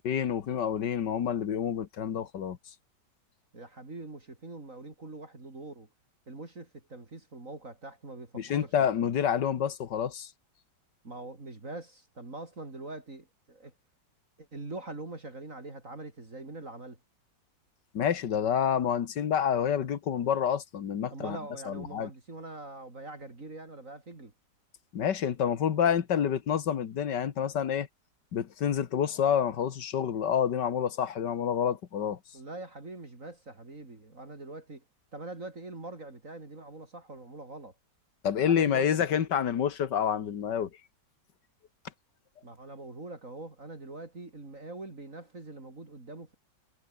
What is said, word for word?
فين وفي مقاولين، ما هم اللي بيقوموا بالكلام ده وخلاص. يا حبيبي المشرفين والمقاولين كل واحد له دوره. المشرف في التنفيذ في الموقع تحت ما مش انت بيفكرش. مدير عليهم بس وخلاص؟ ما هو مش بس، طب ما اصلا دلوقتي اللوحه اللي هم شغالين عليها اتعملت ازاي؟ مين اللي عملها؟ ماشي، ده ده مهندسين بقى، وهي بتجيلكم من بره اصلا من مكتب امال هو- هندسه يعني ولا هم حاجه. مهندسين وانا بياع جرجير يعني ولا بياع فجل؟ ماشي، انت المفروض بقى انت اللي بتنظم الدنيا، يعني انت مثلا ايه، بتنزل تبص اه انا خلاص الشغل، اه دي معموله صح دي معموله غلط وخلاص. لا يا حبيبي مش بس يا حبيبي، انا دلوقتي، طب انا دلوقتي ايه المرجع بتاعي ان دي معموله صح ولا معموله غلط؟ طب ايه اللي انا دلوقتي يميزك انت عن المشرف او عن المقاول؟ ما هو انا بقوله لك اهو، انا دلوقتي المقاول بينفذ اللي موجود قدامه